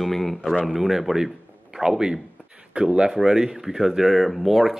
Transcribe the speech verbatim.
Assuming around noon everybody probably could have left already because there are more